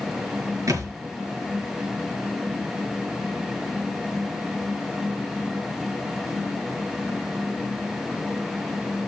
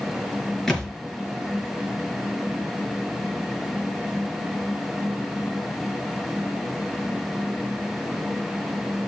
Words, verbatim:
(no speech)